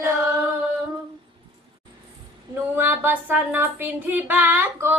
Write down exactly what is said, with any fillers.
ନୂଆ ବସନ ପିନ୍ଧିବାକୁ